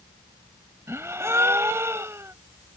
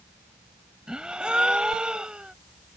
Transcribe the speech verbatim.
(no speech)